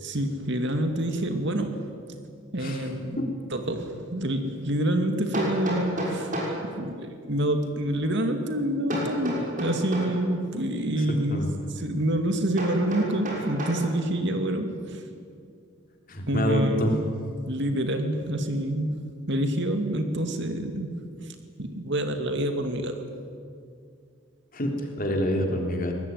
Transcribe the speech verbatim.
Sí, literalmente dije, bueno, eh, tocó. Literalmente fue me adoptó, literalmente me adoptó, así, y no, no sé si me nunca. Entonces dije, ya bueno, me adoptó. Literal, así, me eligió, entonces voy a dar la vida por mi gato. Daré la vida por mi gato.